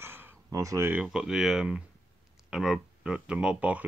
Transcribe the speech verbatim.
Obviously, I've got the um, the mod box